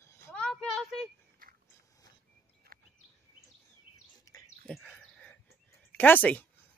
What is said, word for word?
Come on, Cassie. Cassie.